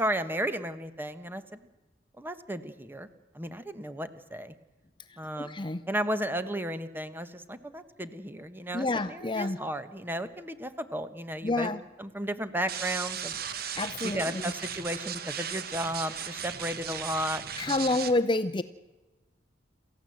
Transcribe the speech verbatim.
sorry I married him or anything." And I said, "Well, that's good to hear." I mean, I didn't know what to say. Um, Okay. and I wasn't ugly or anything. I was just like, "Well, that's good to hear." You know, I said, Yeah, "Marriage is yeah. hard, you know, it can be difficult, you know, you both Yeah. come from different backgrounds, and you got a Absolutely. tough situation because of your jobs, you're separated a lot." How long were they da